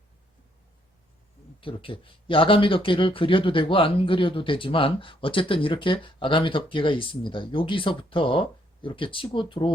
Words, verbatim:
이렇게 이 아가미 덮개를 그려도 되고 안 그려도 되지만 어쨌든 이렇게 아가미 덮개가 있습니다. 여기서부터 이렇게 치고 들어오